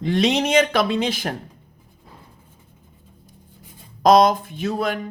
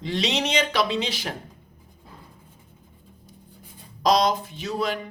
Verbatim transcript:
linear combination of u one